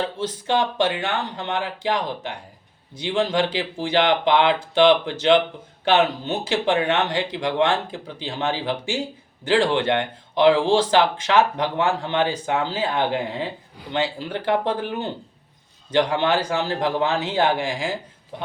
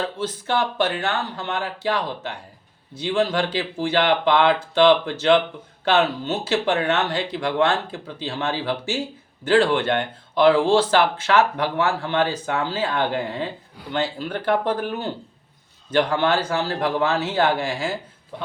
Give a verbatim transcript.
उसका परिणाम हमारा क्या होता है? जीवन भर के पूजा पाठ तप जप का मुख्य परिणाम है कि भगवान के प्रति हमारी भक्ति दृढ़ हो जाए और वो साक्षात भगवान हमारे सामने आ गए हैं तो मैं इंद्र का पद लूँ? जब हमारे सामने भगवान ही आ गए हैं